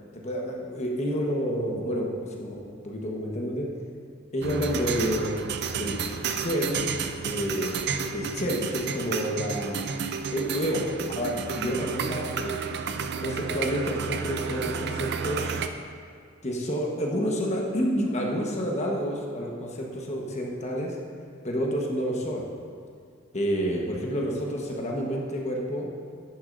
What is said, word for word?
Después de hablar, eh, ellos lo, bueno, eso, un poquito comentándote, ellos hablan de el chef, eh, el chef es como la, el nuevo, ahora, yo la que son, algunos son, algunos son análogos a los conceptos occidentales, pero otros no lo son. Eh, por ejemplo, nosotros separamos mente y cuerpo